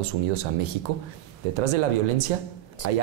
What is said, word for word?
Estados Unidos a México. Detrás de la violencia hay